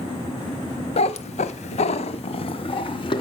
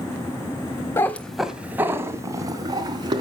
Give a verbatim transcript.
(no speech)